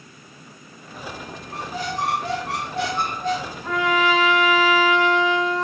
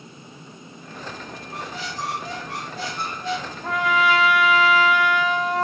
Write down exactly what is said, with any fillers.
(no speech)